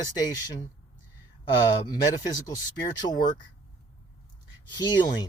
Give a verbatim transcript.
manifestation, uh, metaphysical, spiritual work, healing,